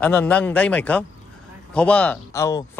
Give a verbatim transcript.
อันนั้นนั่งได้ไหมครับเพราะว่าเอา